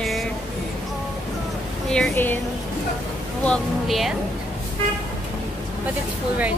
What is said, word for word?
Here, here in Huang Lian, but it's full right